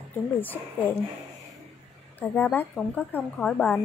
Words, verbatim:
chuẩn bị xuất viện. Cà Ga Bác cũng có không khỏi bệnh,